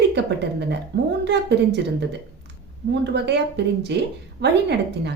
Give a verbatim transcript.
பிரிக்கப்பட்டிருந்தனர். மூன்றா பிரிஞ்சிருந்தது. மூன்று வகையா பிரிஞ்சு வழி நடத்தினாங்க.